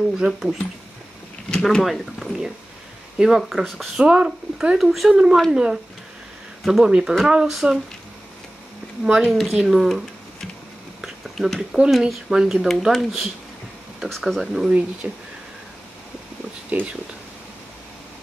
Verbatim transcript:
уже пусть. Нормально, как по мне. Его как раз аксессуар, поэтому все нормально. Набор мне понравился. Маленький, но, но прикольный. Маленький да удаленький, так сказать, ну вы видите. Вот здесь вот.